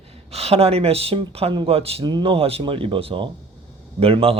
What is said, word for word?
하나님의 심판과 진노하심을 입어서 멸망하게